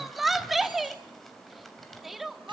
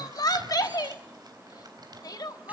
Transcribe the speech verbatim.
(no speech)